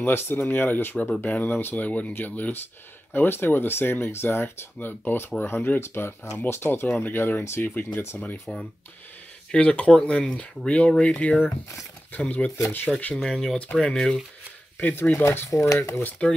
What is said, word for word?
listed them yet. I just rubber banded them so they wouldn't get loose. I wish they were the same exact, that both were hundreds, but um, we'll still throw them together and see if we can get some money for them. Here's a Cortland reel right here. Comes with the instruction manual. It's brand new. Paid three bucks for it. It was thirty.